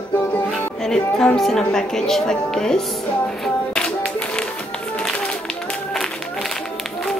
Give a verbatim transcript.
And it comes in a package like this.